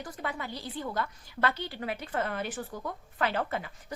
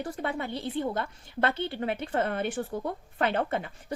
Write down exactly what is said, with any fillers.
तो उसके बाद हमारे लिए इजी होगा बाकी ट्रिग्नोमेट्रिक रेशियोज को फाइंड आउट करना। तो